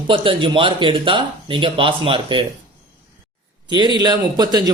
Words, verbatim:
முப்பத்தஞ்சு மார்க் எடுத்தா நீங்க பாஸ் மார்க்கு. தியரியில முப்பத்தஞ்சு